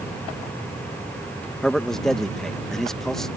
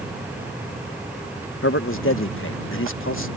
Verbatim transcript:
Herbert was deadly pale, and his pulse